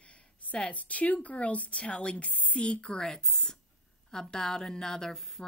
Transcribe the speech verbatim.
Says, two girls telling secrets about another friend.